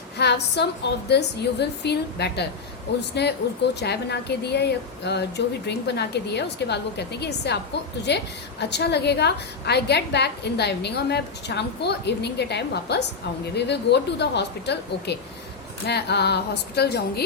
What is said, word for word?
Have some of this you will feel better. उसने उनको चाय बना के दी है या जो भी ड्रिंक बना के दी है, उसके बाद वो कहते हैं कि इससे आपको तुझे अच्छा लगेगा। I get back in the evening, और मैं शाम को इवनिंग के टाइम वापस आऊंगी। We will go to the hospital, okay मैं हॉस्पिटल जाऊंगी।